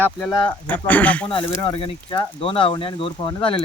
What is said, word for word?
आपल्याला ह्या प्लॉटला आपण अल्विरॉन ऑर्गॅनिकच्या दोन आवडणे आणि दोन फवारणी झालेल्या